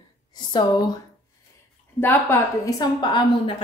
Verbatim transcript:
So, dapat yung isang paa mo naka